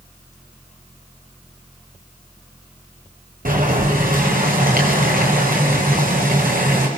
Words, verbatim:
(no speech)